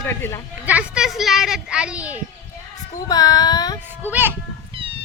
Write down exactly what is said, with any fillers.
जास्तच लाडत आली स्कूबा स्कूबे